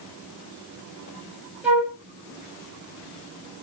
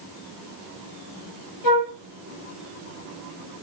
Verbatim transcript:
(no speech)